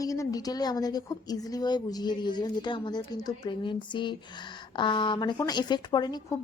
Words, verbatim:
কিন্তু ডিটেলে আমাদেরকে খুব ইজিলিভাবে বুঝিয়ে দিয়েছিলেন, যেটা আমাদের কিন্তু প্রেগনেন্সি মানে কোনো এফেক্ট পড়েনি, খুব